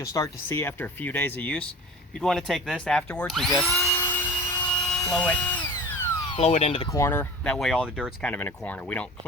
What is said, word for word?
to start to see after a few days of use. You'd want to take this afterwards and just blow it, blow it into the corner. That way all the dirt's kind of in a corner. We don't